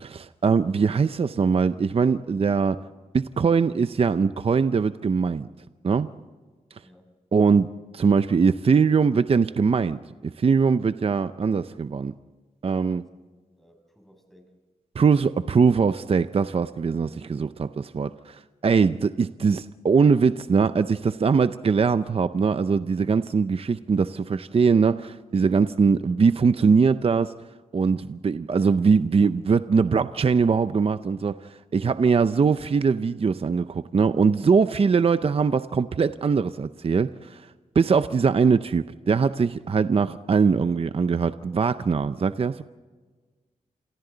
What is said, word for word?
Ähm, wie heißt das nochmal? Ich meine, der Bitcoin ist ja ein Coin, der wird gemeint, ne? Und zum Beispiel Ethereum wird ja nicht gemeint. Ethereum wird ja anders gewonnen. Ähm, Äh, Proof of Stake. Proof, Proof of Stake, das war es gewesen, was ich gesucht habe, das Wort. Ey, d- ich, das, ohne Witz, ne, als ich das damals gelernt habe, ne, also diese ganzen Geschichten, das zu verstehen, ne, diese ganzen, wie funktioniert das und wie, also wie, wie wird eine Blockchain überhaupt gemacht und so. Ich habe mir ja so viele Videos angeguckt, ne, und so viele Leute haben was komplett anderes erzählt. Bis auf dieser eine Typ, der hat sich halt nach allen irgendwie angehört. Wagner, sagt er das?